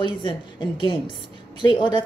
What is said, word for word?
poison and games. Play other